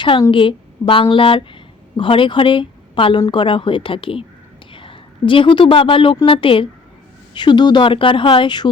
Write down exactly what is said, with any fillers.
সঙ্গে বাংলার ঘরে ঘরে পালন করা হয়ে থাকে। যেহেতু বাবা লোকনাথের শুধু দরকার হয়